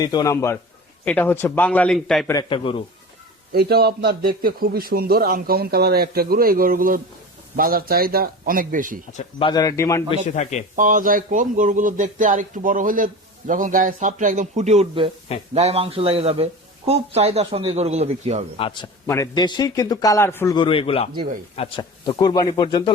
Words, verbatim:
দ্বিতীয় নাম্বার, এটা হচ্ছে বাংলা লিঙ্ক টাইপের একটা গরু। এটাও আপনার দেখতে খুবই সুন্দর, আনকমন কালারের একটা গরু। এই গরুগুলোর বাজার চাহিদা অনেক বেশি। আচ্ছা, বাজারের ডিমান্ড বেশি থাকে, পাওয়া যায় কম। গরুগুলো দেখতে আর একটু বড় হলে যখন গায়ে ছাপটা একদম ফুটে উঠবে, গায়ে মাংস লেগে যাবে, খুব চাহিদার সঙ্গে গরুগুলো বিক্রি হবে। আচ্ছা, মানে দেশি কিন্তু কালারফুল গরু এগুলা। জি ভাই। আচ্ছা, তো কুরবানি পর্যন্ত